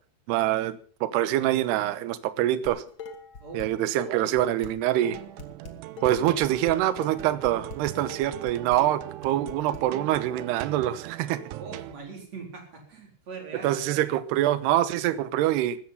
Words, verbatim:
va- aparecían ahí en, la- en los papelitos y ahí decían que los iban a eliminar y pues muchos dijeron, ah, pues no hay tanto, no es tan cierto y no, fue uno por uno eliminándolos. Oh, malísima. Fue real, Entonces sí fue se real. cumplió, no, sí se cumplió y